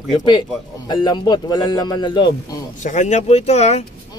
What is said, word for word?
Yupi, ang lambot, walang laman na loob. Sa kanya po ito ha.